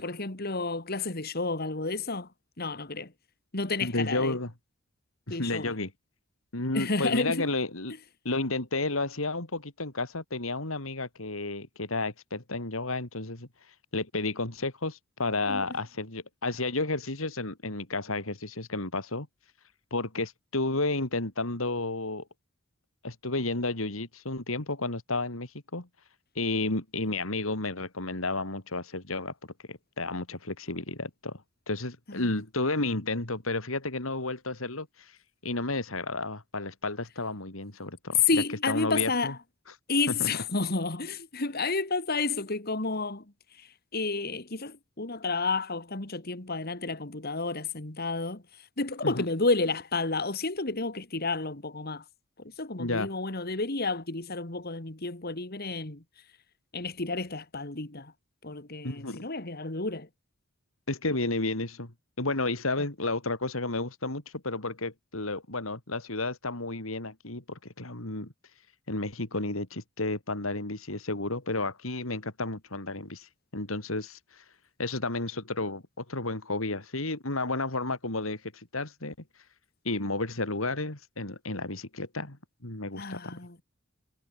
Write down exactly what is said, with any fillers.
Por ejemplo, clases de yoga, algo de eso. No, no creo. No tenés De cara de, yoga, de de yoga. yogi. Mm, Pues mira que lo, lo intenté, lo hacía un poquito en casa. Tenía una amiga que, que era experta en yoga, entonces le pedí consejos para Ah, hacer yo. Hacía yo ejercicios en, en mi casa, ejercicios que me pasó, porque estuve intentando, estuve yendo a Jiu-Jitsu un tiempo cuando estaba en México y, y mi amigo me recomendaba mucho hacer yoga porque te da mucha flexibilidad todo. Entonces l- ah. tuve mi intento, pero fíjate que no he vuelto a hacerlo y no me desagradaba. Para la espalda estaba muy bien, sobre todo, ya que Sí, a está mí me uno viejo. pasa eso. A mí me pasa eso, que como eh, quizás uno trabaja o está mucho tiempo adelante de la computadora sentado, después como que Ujú. me duele la espalda o siento que tengo que estirarlo un poco más. Por eso como que Ya, digo, bueno, debería utilizar un poco de mi tiempo libre en, en estirar esta espaldita, porque si no ujú. voy a quedar dura. Es que viene bien eso. Y bueno, y sabes, la otra cosa que me gusta mucho, pero porque, lo- bueno, la ciudad está muy bien aquí, porque claro, mm, en México ni de chiste para andar en bici es seguro, pero aquí me encanta mucho andar en bici. Entonces, eso también es otro, otro buen hobby, así, una buena forma como de ejercitarse y moverse a lugares en, en la bicicleta. Me gusta Ah, también.